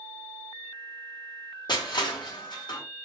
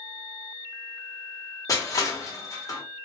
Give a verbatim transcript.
(no speech)